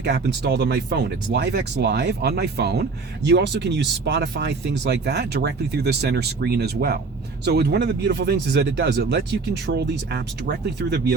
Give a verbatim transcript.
app installed on my phone. It's LiveX Live on my phone. You also can use Spotify, things like that, directly through the center screen as well. So one of the beautiful things is that it does, it lets you control these apps directly through the